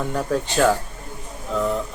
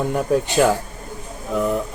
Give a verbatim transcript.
म्हणण्यापेक्षा